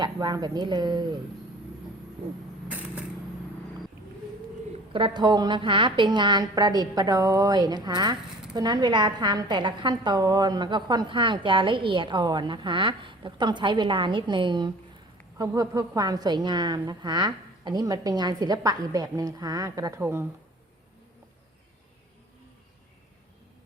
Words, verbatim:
จัดวางแบบนี้เลยกระทงนะคะเป็นงานประดิษฐ์ประดอยนะคะเพราะนั้นเวลาทำแต่ละขั้นตอนมันก็ค่อนข้างจะละเอียดอ่อนนะคะแล้วต้องใช้เวลานิดนึงเพื่อเพื่อเพื่อความสวยงามนะคะอันนี้มันเป็นงานศิลปะอีกแบบหนึ่งค่ะกระทง